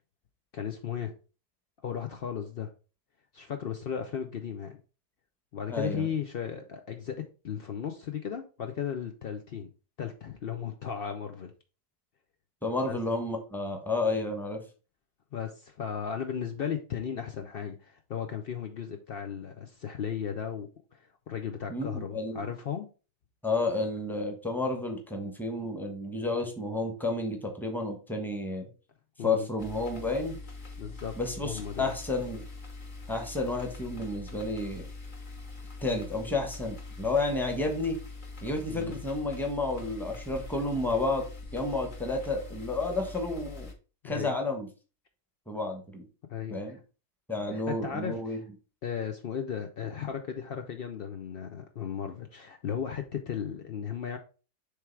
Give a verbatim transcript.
كان اسمه ايه؟ اول واحد خالص ده مش فاكره، بس طلع الافلام القديمه يعني. وبعد كده ايوه. في شا... اجزاء اللي في النص دي كده، وبعد كده التالتين التالتة اللي هم بتوع مارفل. فمارفل اللي بس هم اه, آه ايوه انا عارف. بس فانا بالنسبه لي التانيين احسن حاجه، اللي هو كان فيهم الجزء بتاع ال- السحليه ده و- والراجل بتاع مم، الكهرباء، ال... عارفهم. اه ال... بتوع مارفل كان فيهم الجزء اسمه هوم كامينج تقريبا، والتاني فار امم فروم هوم باين. بس بالظبط هم بص، دول. احسن احسن واحد فيهم بالنسبه لي التالت، او مش احسن، اللي هو يعني عجبني عجبتني مم. فكره ان هم جمعوا الاشرار كلهم مع بعض، جمعوا الثلاثه اللي اه دخلوا كذا اي عالم في بعض. اي فاهم؟ بتاع انت نور عارف، نووي. آه اسمه ايه ده، آه، الحركه دي حركه جامده من آه من مارفل، اللي هو حته ال... ان هم